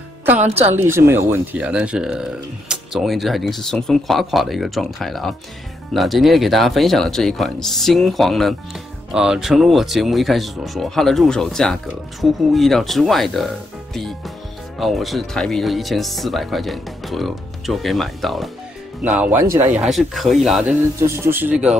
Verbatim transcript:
当然战力是没有问题啊，但是总而言之，它已经是松松垮垮的一个状态了啊。那今天给大家分享的这一款新黄呢，呃，诚如我节目一开始所说，它的入手价格出乎意料之外的低啊，我是台币就一千四百块钱左右就给买到了。那玩起来也还是可以啦，但是就是就是这个